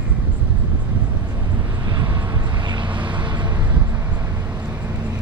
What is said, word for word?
(no speech)